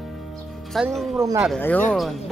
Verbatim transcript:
Saan yung room natin? Ayun.